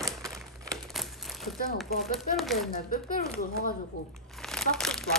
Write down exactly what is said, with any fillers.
그때는 오빠가 빼빼로 좋아했나요? 빼빼로도 사가지고 박스